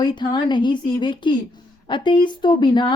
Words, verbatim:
ਕੋਈ ਥਾਂ ਨਹੀਂ ਸੀ ਵੇਖੀ ਅਤੇ ਇਸ ਤੋਂ ਬਿਨਾਂ